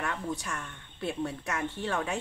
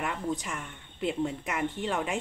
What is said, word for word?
ระบูชาเปรียบเหมือนการที่เราได้